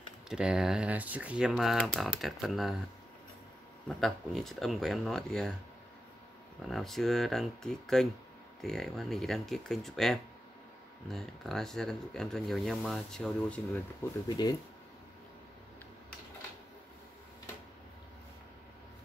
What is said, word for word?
Thì để trước khi em vào test phần mắt đọc cũng như chất âm của em nó thì bạn nào chưa đăng ký kênh thì hãy hoan hỉ đăng ký kênh giúp em. Đấy, và like share giúp em cho nhiều anh em chơi audio trên người quốc được biết đến.